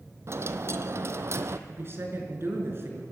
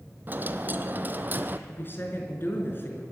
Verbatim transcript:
I'd be second in doing this thing.